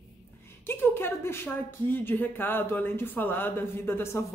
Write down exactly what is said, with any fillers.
O que, que eu quero deixar aqui de recado, além de falar da vida dessa avó